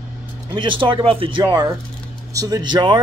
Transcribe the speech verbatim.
Let me just talk about the jar. So the jar